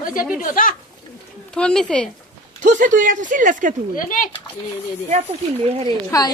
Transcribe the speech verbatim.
Aja video ta. Thon ni se. Thu se tu ya tu sil las ke tu. Ye ne. Ye ne. Ya tu sil le hare.